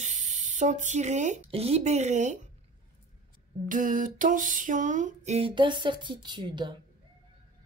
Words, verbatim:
sentirai libérée de tensions et d'incertitudes.